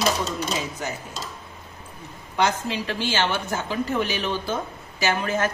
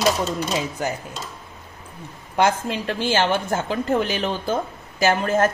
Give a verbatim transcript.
करून घ्यायचा आहे. पाच मिनिटं मी यावर झाकण ठेवलेलं होतं, त्यामुळे हा